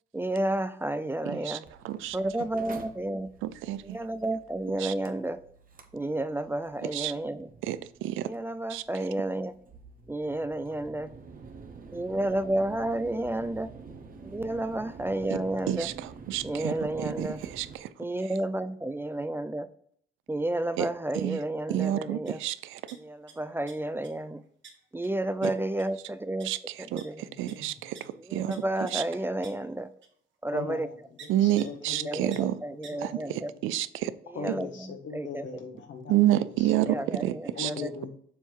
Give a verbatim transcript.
Yeah, Hayalaya, Uraba, eskero ere Yalaba, isk Hayalayanda, Yalaba, Hayalayanda, eskero ere iaro Yalaba, iskero Hayalaya, Yalayanda, Yalaba, Hayalanda, Yalaba, ere Hayalayanda, iskaruskero ere Yalayanda, eskero Yalaba, Hayalayanda, Yalaba, ere Hayalayanda, iaro eskero Yalaba, Hayalayanda, Yalaba, ere iskaruskero ere Hayalayanda, eskero iaro Yalaba, isk Hayalayanda, Uraba, ne eskero ad ere iskero na iaro ere eskero